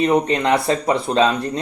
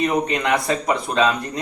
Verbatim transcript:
तीरों के नाशक परशुराम जी ने